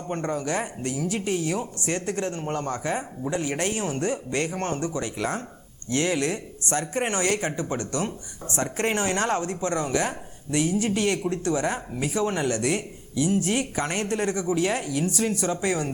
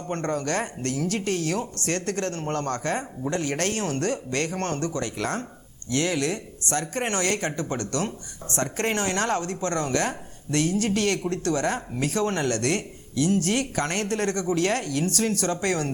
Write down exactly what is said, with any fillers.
பண்ணுறவங்க இந்த இஞ்சி டீயும் சேர்த்துக்கிறதன் மூலமாக உடல் எடையும் வந்து வேகமாக வந்து குறைக்கலாம். ஏழு, சர்க்கரை நோயை கட்டுப்படுத்தும். சர்க்கரை நோயினால் அவதிப்படுறவங்க இந்த இஞ்சி டீயை குடித்து வர மிகவும் நல்லது. இஞ்சி கணையத்தில் இருக்கக்கூடிய இன்சுலின் சுரப்பை வந்து